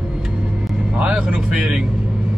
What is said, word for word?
Ah, genoeg vering.